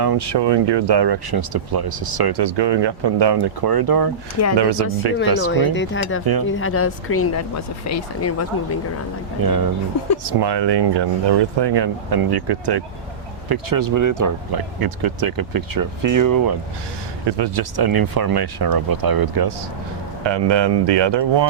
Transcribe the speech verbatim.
showing you directions to places, so it is going up and down the corridor. Yeah, there was a big touch screen. It had a yeah. it had a screen that was a face, and it was moving around like that. Yeah, and smiling and everything, and and you could take pictures with it, or like it could take a picture of you, and it was just an information robot, I would guess. And then the other one